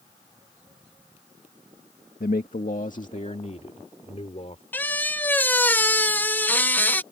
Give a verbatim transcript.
They make the laws as they are needed. A new law